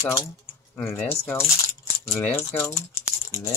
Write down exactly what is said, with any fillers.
go, let's go, let's go, let's